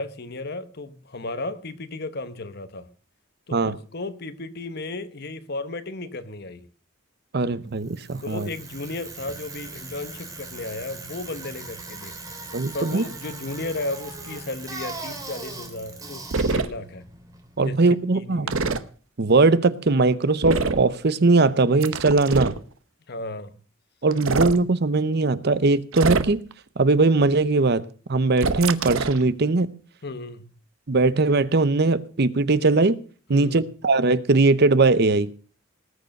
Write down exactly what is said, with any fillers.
Senior है, तो हमारा पीपीटी का काम चल रहा था। तो हाँ। उसको पीपीटी में यही फॉर्मेटिंग नहीं करनी आई। अरे भाई तो वो साहब। एक जूनियर था जो भी इंटर्नशिप करने आया, वो बंदे ने करके दी। वही तो पर वो भाई। जो जूनियर है उसकी सैलरी है तीस चालीस हजार, तो एक लाख है और भाई बेसिक वो की ना, थी। वर्ड तक के माइक्रोसॉफ्ट ऑफिस नहीं आता भाई चलाना। हाँ। और वो मेरे को समझ नहीं आता। एक तो है कि अभी भाई मजे की बात, हम बैठे हैं, परसों मीटिंग है, हम्म। बैठे बैठे उनने पीपीटी चलाई, नीचे हम्म। आ रहा है क्रिएटेड बाय एआई।